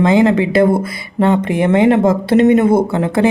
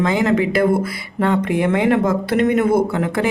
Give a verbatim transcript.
మైన బిడ్డవు, నా ప్రియమైన భక్తునివి నువ్వు కనుకనే